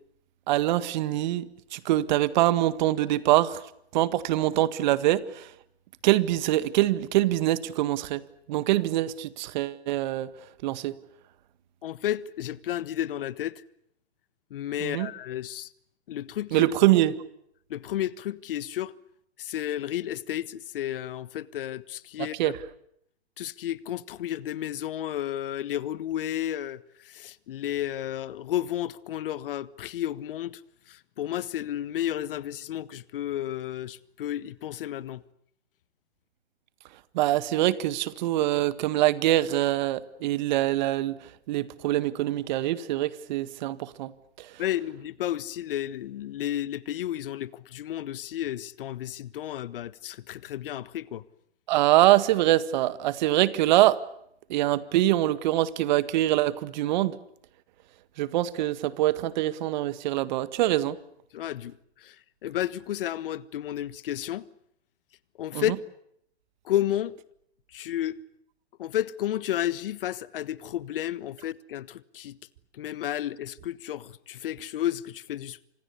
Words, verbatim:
à l'infini, tu n'avais pas un montant de départ, peu importe le montant tu l'avais, quel, business- quel, quel business tu commencerais? Dans quel business tu te serais euh, lancé? En fait, j'ai plein d'idées dans la tête, mais Mhm. euh, s- le truc Mais qui le est premier. le premier truc qui est sûr, c'est le real estate. C'est euh, en fait euh, tout ce qui La est pierre. tout ce qui est construire des maisons, euh, les relouer, euh, les euh, revendre quand leur euh, prix augmente. Pour moi, c'est le meilleur des investissements que je peux euh, je peux y penser maintenant. Bah, c'est vrai que surtout euh, comme la guerre euh, et la- la- les problèmes économiques arrivent, c'est vrai que c'est c'est important. Ouais, et n'oublie pas aussi les, les, les pays où ils ont les coupes du monde aussi. Et si tu investis dedans, euh, bah, tu serais très très bien après quoi. Ah, c'est vrai ça. Ah, c'est vrai que là, il y a un pays en l'occurrence qui va accueillir la Coupe du Monde. Je pense que ça pourrait être intéressant d'investir là-bas. Tu as raison. Tu vois, du... Et bah, du coup, c'est à moi de te demander une petite question. En fait, Mhm. comment tu, en fait, comment tu réagis face à des problèmes, en fait, qu'un truc qui, qui te met mal? Est-ce que tu, genre, tu fais quelque chose? Est-ce que tu fais du sport?